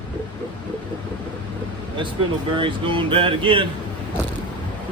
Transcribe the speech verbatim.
That spindle bearing's going bad again.